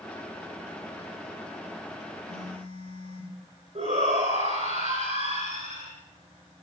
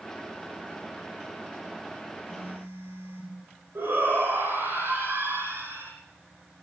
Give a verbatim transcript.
(no speech)